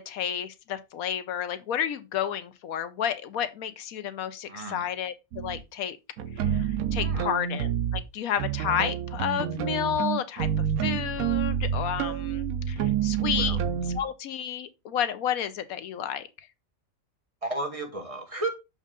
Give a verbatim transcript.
taste, the flavor? Like, what are you going for? What what makes you the most Mm. excited to, like, take take part in? Like, do you have a type of meal, a type of food, um, sweet, Well, salty? What what is it that you like? all of the above.